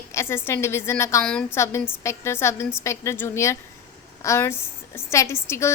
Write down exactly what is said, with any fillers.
assistant division account, sub inspector, sub inspector junior और statistical